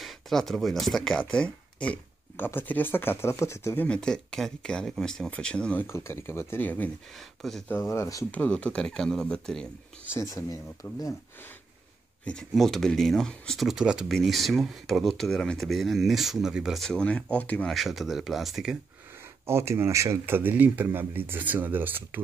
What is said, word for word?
Tra l'altro voi la staccate e a batteria staccata la potete ovviamente caricare come stiamo facendo noi col caricabatteria, quindi potete lavorare sul prodotto caricando la batteria senza il minimo problema. Quindi molto bellino, strutturato benissimo, prodotto veramente bene, nessuna vibrazione, ottima la scelta delle plastiche, ottima la scelta dell'impermeabilizzazione della struttura